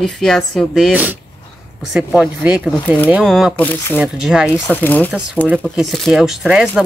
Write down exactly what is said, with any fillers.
Enfiar assim o dedo, você pode ver que não tem nenhum apodrecimento de raiz, só tem muitas folhas, porque isso aqui é o estresse da